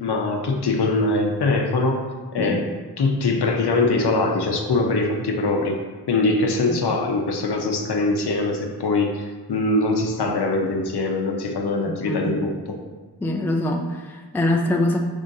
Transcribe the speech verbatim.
ma tutti con il telefono e tutti praticamente isolati, ciascuno per i fatti propri. Quindi che senso ha in questo caso stare insieme se poi mh, non si sta veramente insieme, non si fanno delle attività di gruppo? Sì, lo so. È un'altra cosa